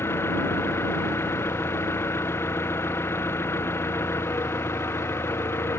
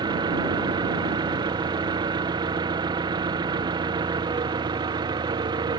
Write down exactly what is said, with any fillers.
(no speech)